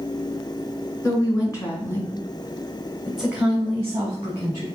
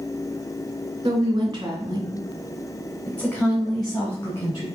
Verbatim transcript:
Though we went traveling, it's a kindly, soft brook country.